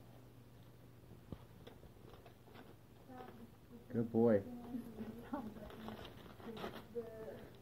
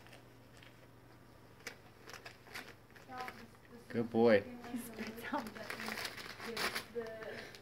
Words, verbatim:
Good boy.